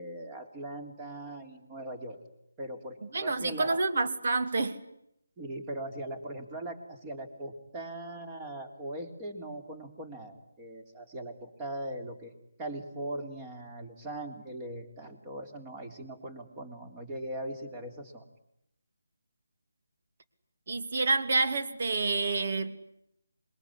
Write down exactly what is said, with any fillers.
eh, Atlanta y Nueva York. Pero, por ejemplo, Bueno, hacia sí la, conoces bastante. y- pero hacia la, por ejemplo, a la- hacia la costa oeste no conozco nada. Es hacia la costa de lo que es California, Los Ángeles, tal, todo eso no, ahí sí no conozco, no, no llegué a visitar esa zona. Hicieran viajes de